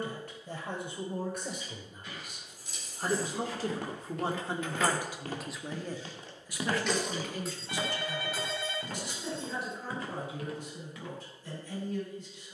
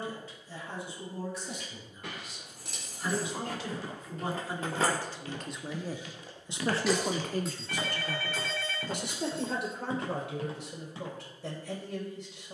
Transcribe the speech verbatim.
their houses were more accessible than ours, and it was not difficult for one uninvited to make his way in, especially upon occasions such as that. I suspect he had a greater idea of the Son of God than any of his disciples.